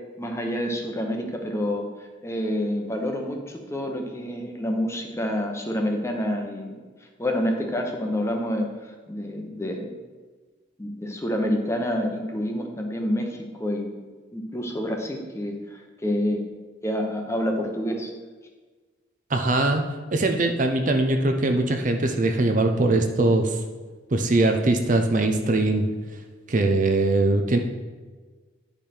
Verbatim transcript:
más allá de Sudamérica, pero eh, valoro mucho todo lo que es la música suramericana. Y, bueno, en este caso, cuando hablamos de, de, de, de suramericana, incluimos también México e incluso Brasil, que, que, que ha- habla portugués. Ajá, es el- a mí también yo creo que mucha gente se deja llevar por estos, pues sí, artistas mainstream que tien-